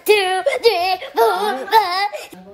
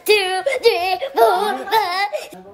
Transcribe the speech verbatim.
two, three, four, five.